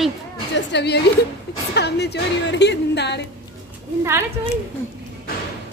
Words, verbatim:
Just अभी अभी सामने चोरी हो रही है, धिंदाड़े धिंदाड़े चोरी।